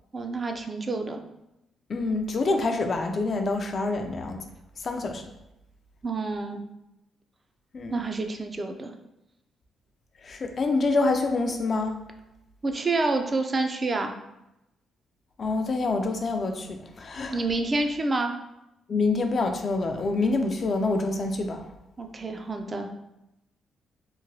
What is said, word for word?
哦，那还挺久的。嗯，九点开始吧，九点到十二点这样子，三个小时。嗯，那嗯，还是挺久的。是。哎，你这周还去公司吗？我去啊，我周三去呀。哦，再见，我周三要不要去？你明天去吗明天不想去了，我明天不去了，那我周三去吧。？OK，好的。